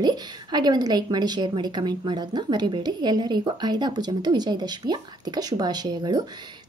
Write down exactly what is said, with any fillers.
ಹಾಗೆ ಒಂದು ಲೈಕ್ ಮಾಡಿ, ಶೇರ್ ಮಾಡಿ, ಕಮೆಂಟ್ ಮಾಡೋದನ್ನ ಮರಿಬೇಡಿ. ಎಲ್ಲರಿಗೂ ಆಯುಧ ಪೂಜೆ ಮತ್ತು ವಿಜಯದಶಮಿಯ ಆರ್ಥಿಕ ಶುಭಾಶಯಗಳು.